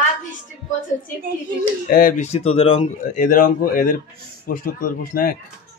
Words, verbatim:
বৃষ্টি তোদের অঙ্ক এদের অঙ্ক এদের প্রশ্ন তোদের প্রশ্ন এক